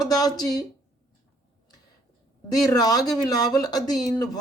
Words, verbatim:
दास जी ਦੀ ਰਾਗ ਵਿਲਾਵਲ ਅਧੀਨ